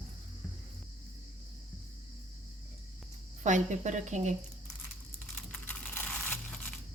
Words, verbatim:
Foil paper रखेंगे।